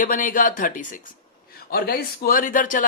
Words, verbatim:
ये बनेगा thirty six. और गाइस स्क्वायर इधर चला